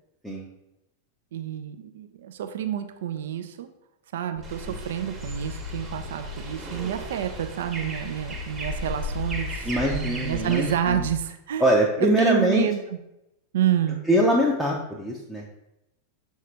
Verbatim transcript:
Sim. E eu sofri muito com isso, sabe, tô sofrendo com isso, tenho passado por isso e me afeta, sabe, minha minha minhas relações, Imagino, minhas imagino. amizades. Olha, Eu tenho primeiramente, medo. eu Hum. queria lamentar por isso, né.